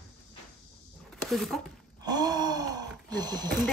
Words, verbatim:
보여줄까? 예쁘지? 근데